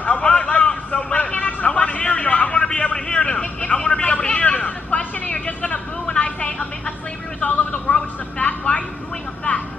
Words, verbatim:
I want to like you so much. I want to hear you. I want to be able to hear them. If, if, I want to be able to hear them. If I can't answer the question and you're just going to boo when I say a, a slavery was all over the world, which is a fact, why are you booing a fact?